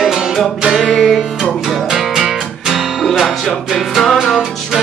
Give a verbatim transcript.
on a blade throw ya. Will I jump in front of the train?